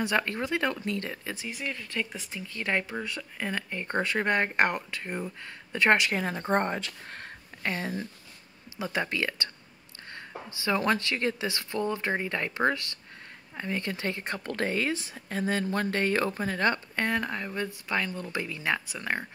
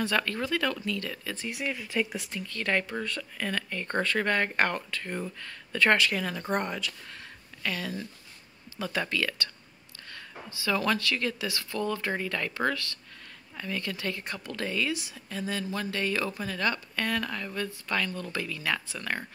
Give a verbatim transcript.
Turns out you really don't need it. It's easier to take the stinky diapers in a grocery bag out to the trash can in the garage and let that be it. So once you get this full of dirty diapers, I mean, it can take a couple days, and then one day you open it up, and I would find little baby gnats in there.